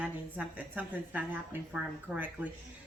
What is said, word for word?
I need something, something's not happening for him correctly.